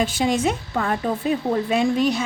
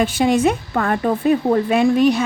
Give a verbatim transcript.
Action is a part of a whole. When we have